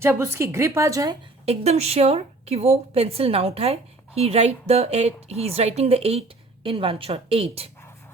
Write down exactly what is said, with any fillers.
जब उसकी ग्रिप आ जाए, एकदम श्योर कि वो पेंसिल ना उठाए, ही right the eight he is writing the eight in one shot. Eight.